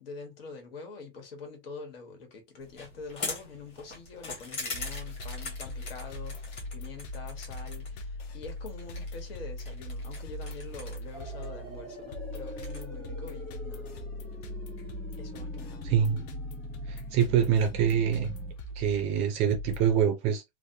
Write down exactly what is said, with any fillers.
de dentro del huevo y pues se pone todo lo, lo que retiraste de los huevos en un pocillo, le pones limón, pan, pan picado, pimienta, sal y es como una especie de desayuno, aunque yo también lo, lo he usado de almuerzo, ¿no? Pero es muy muy rico y pues nada, eso más que nada. Sí, sí, pues mira que, que ese tipo de huevo, pues